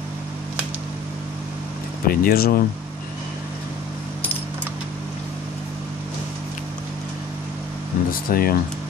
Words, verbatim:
Придерживаем. Достаем